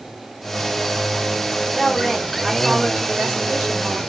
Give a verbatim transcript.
Don't worry, I promise the rest of the shit home.